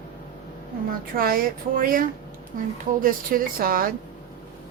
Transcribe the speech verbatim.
I'm going to try it for you. I'm going to pull this to the side.